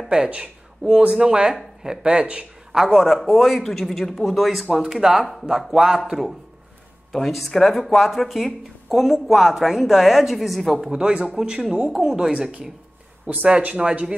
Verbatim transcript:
repete. O onze não é, repete. Agora, oito dividido por dois, quanto que dá? Dá quatro. Então, a gente escreve o quatro aqui. Como o quatro ainda é divisível por dois, eu continuo com o dois aqui. O sete não é divisível.